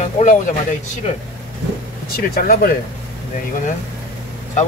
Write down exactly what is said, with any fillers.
올라오자마자 이 칠을 칠을 잘라버려요. 네, 이거는